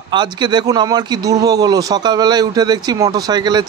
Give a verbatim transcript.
আজকে দেখুন আমার কি দুর্ভোগ হলো, সকালবেলায় উঠে দেখছি মোটর সাইকেলের